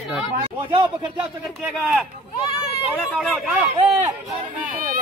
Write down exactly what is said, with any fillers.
हो जाओ, बखर जाओ, चक्कर देगा, हो जाओ।